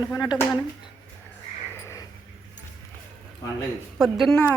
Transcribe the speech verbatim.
అనుకున్నట్టుందని పొద్దున్న